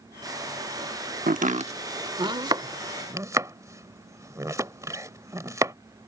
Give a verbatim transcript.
(no speech)